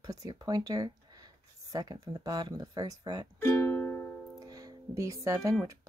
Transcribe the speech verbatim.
puts your pointer second from the bottom of the first fret. B seven, which